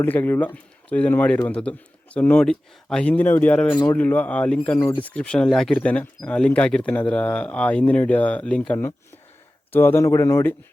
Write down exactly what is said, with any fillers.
ನೋಡಲಿಕ್ಕಾಗಲಿಲ್ಲ. So ಇದನ್ನು ಮಾಡಿರುವಂಥದ್ದು. So ನೋಡಿ, ಆ ಹಿಂದಿನ ವಿಡಿಯೋ ಯಾರು ನೋಡಲಿಲ್ವ ಆ ಲಿಂಕನ್ನು ಡಿಸ್ಕ್ರಿಪ್ಷನಲ್ಲಿ ಹಾಕಿರ್ತೇನೆ, ಲಿಂಕ್ ಹಾಕಿರ್ತೇನೆ ಅದರ ಆ ಹಿಂದಿನ ವಿಡಿಯೋ ಲಿಂಕನ್ನು. ಸೊ ಅದನ್ನು ಕೂಡ ನೋಡಿ.